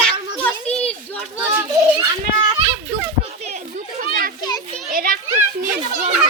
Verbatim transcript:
আমরা খুব দুঃখতে দুঃখতে আছি এই রাক্ষস নিয়ে